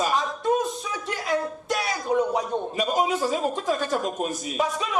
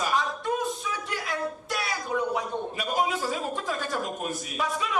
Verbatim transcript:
à tous ceux qui intègrent le royaume. Parce que le